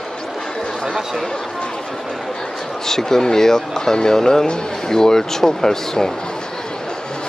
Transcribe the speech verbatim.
지금 예약하면은 유월 초 발송.